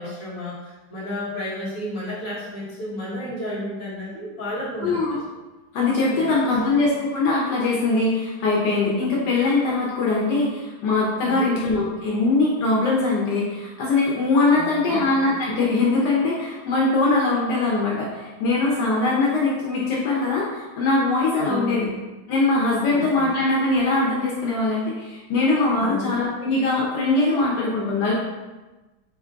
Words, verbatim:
అవసరమా? మన ప్రైవసీ, మన క్లాస్‌మేట్స్, మన ఎంజాయ్‌మెంట్ అన్నది వాళ్ళకుండాలి హ్మ్. ఫస్ట్. అది చెప్తే హ్మ్. తనకు అర్థం చేసుకోకుండా అట్లా చేసింది. అయిపోయింది. ఇంక పెళ్ళైన తర్వాత కూడా అండి, మా హ్మ్. అత్తగారింట్లో నాకు ఎన్ని ప్రాబ్లమ్స్ అంటే, అసలు నేను ఊ అన్నా తంటే, ఓకే. ఆ అన్నా తంటే. ఎందుకంటే మన టోన్ అలా ఉండేదనమాట. నేను సాధారణంగా నీకు మీకు చెప్పాను కదా! నా వాయిస్ అలా హ్మ్. ఉండేది. నేను మా హస్బెండ్‌తో ఓకే. మాట్లాడినా గాని ఎలా అర్థం చేసుకునేవాళ్ళంటే, నేను మా వారు హ్మ్. చాలా ఫ్రీగా, ఫ్రెండ్లీగా మాట్లాడుకుంటున్నాం. నల్